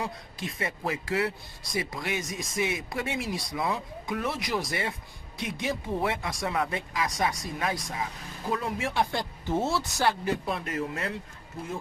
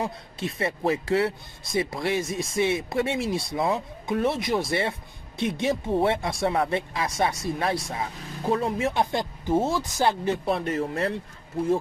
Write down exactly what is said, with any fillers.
qui fait quoi que c'est c'est premier ministre là Claude Joseph qui gagne pour ensemble avec assassinat ça. Colombien a fait tout ça dépend de eux-mêmes pour